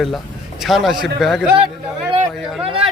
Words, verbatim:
छान असे बॅग दिलेले आहे.